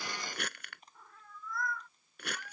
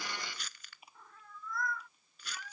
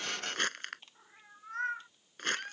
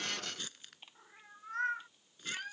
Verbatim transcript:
(no speech)